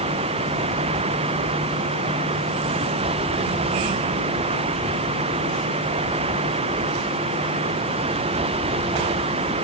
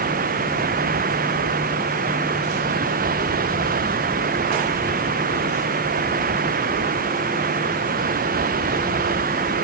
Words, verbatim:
(no speech)